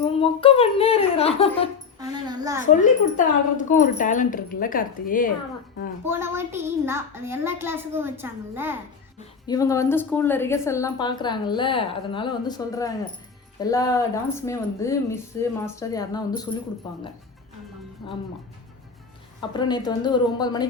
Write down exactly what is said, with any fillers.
மொக்க பண்ணே இருக்கிறான். ஆனா நல்லா சொல்லி கொடுத்து ஆடுறதுக்கும் ஒரு டேலண்ட் இருக்குல்ல கார்த்தி. போன வாட்டி நான் எல்லா கிளாஸுக்கும் வச்சாங்கல்ல, இவங்க வந்து ஸ்கூல்ல ரிஹர்சல்லாம் பார்க்குறாங்கல்ல, அதனால வந்து சொல்றாங்க எல்லா டான்ஸுமே வந்து மிஸ்ஸு மாஸ்டர் யாருன்னா வந்து சொல்லி கொடுப்பாங்க. ஆமாம். அப்புறம் நேற்று வந்து ஒரு ஒம்பது மணிக்கு